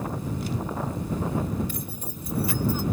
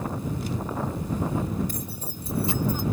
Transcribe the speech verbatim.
(no speech)